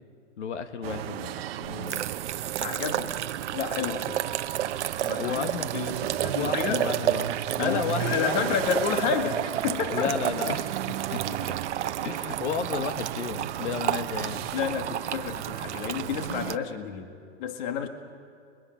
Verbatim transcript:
اللي هو اخر واحد. عجبني. لا حلو. هو اخر هو اخر واحد. انا واحد. انا فاكرك هتقول حاجه. لا لا لا. هو افضل واحد فيهم بلا منازع يعني. لا لا كنت فاكرك لان في ناس ما عجبهاش قد كده بس انا مش